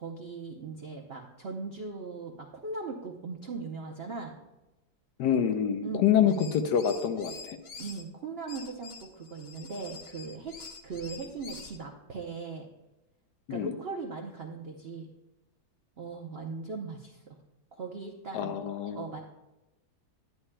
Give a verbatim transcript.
거기 이제 막 전주 막 콩나물국 엄청 유명하잖아. 음, 음, 응, 콩나물국도 들어봤던 것 같아. 응, 콩나물 해장국 그거 있는데 그 혜, 그 혜진의 집 앞에 그러니까 음, 로컬이 많이 가는 데지. 어, 완전 맛있어. 거기 일단 어, 아, 맞,